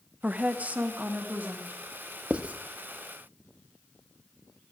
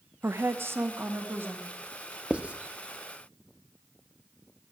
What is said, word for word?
Her head sunk on her bosom.